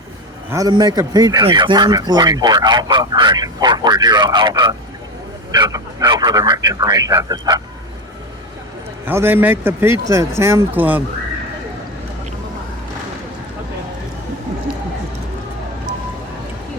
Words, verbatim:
How to make a pizza sound club. twenty-four Alpha, correction, four forty Alpha. No, no further information at this time. How they make the pizza at Sam's Club.